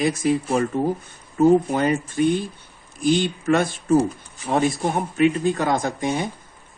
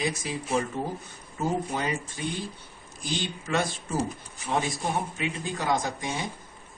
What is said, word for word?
x equal to two point three E plus two, और इसको हम प्रिंट भी करा सकते हैं